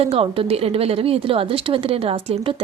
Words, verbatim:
ఉంటుంది. రెండు వేల ఇరవై ఐదులో అదృష్టవంతులైన రాశులు ఏమిటో